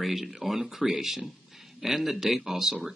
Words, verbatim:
on creation, and the date also